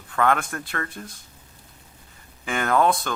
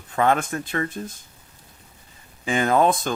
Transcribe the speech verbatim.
Protestant churches and also